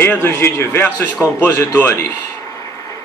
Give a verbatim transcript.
Enredos de diversos compositores.